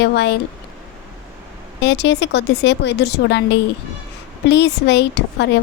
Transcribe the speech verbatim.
while. దయచేసి కొద్దిసేపు ఎదురు చూడండి. Please wait for a